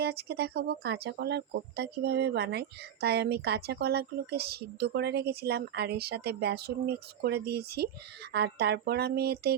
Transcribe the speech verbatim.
আজকে দেখাবো কাঁচা কলার কোপ্তা কিভাবে বানাই। তাই আমি কাঁচা কলাগুলোকে সিদ্ধ করে রেখেছিলাম আর এর সাথে বেসন মিক্স করে দিয়েছি। আর তারপর আমি এতে